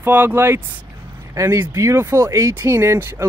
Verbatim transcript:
fog lights and these beautiful eighteen inch